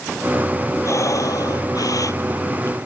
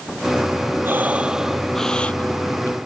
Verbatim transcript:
(no speech)